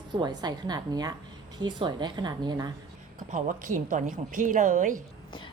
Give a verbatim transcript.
สวยใสขนาดนี้ที่สวยได้ขนาดนี้นะก็เพราะว่าครีมตัวนี้ของพี่เลย